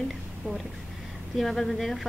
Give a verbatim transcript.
four x, तो ये हमारे पास बन जाएगा